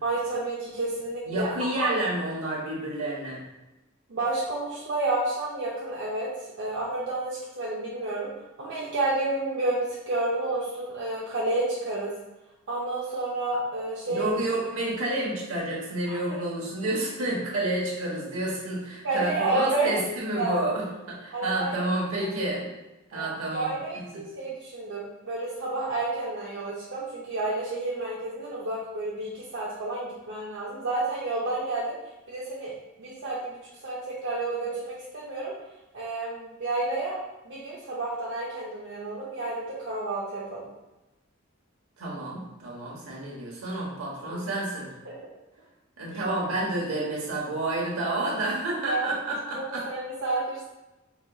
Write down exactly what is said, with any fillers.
Ay tabii ki kesinlikle Yakın ama yerler mi onlar birbirlerine? Başkonsulluğa Yavşan yakın evet. Ee, Ahırdan hiç gitmedim bilmiyorum. Ama ilk geldiğim gün böyle bir tık yorgun olursun. Ee, kaleye çıkarız. Ondan sonra e, şey Yok yok, beni kaleye mi çıkaracaksın, evi yorgun olursun diyorsun, kaleye çıkarız diyorsun. kaleye Performans almayı testi mi bu? Ha almayı tamam peki. Ha tamam. yayla için şey düşündüm. Böyle sabah erkenden yola çıkalım. Çünkü yayla şehir merkezinden uzak böyle bir iki saat falan gitmen lazım. Zaten yoldan geldin. Bir de seni bir saat, bir buçuk saat tekrar yola götürmek istemiyorum. Ee, yaylaya bir gün sabahtan erkenden uyanalım. Yaylada kahvaltı yapalım. Tamam tamam, sen ne diyorsan o, patron sensin. E, tamam, ben de öderim mesela, bu ayrı dava da. Ya aşk olsun sen misafirsin.